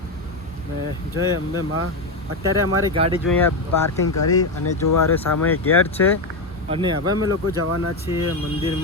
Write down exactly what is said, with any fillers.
ને જય અંબે માં. અત્યારે અમારી ગાડી જો અહીંયા પાર્કિંગ કરી અને જોવા સામે ગેટ છે અને હવે અમે લોકો જવાના છીએ મંદિરમાં.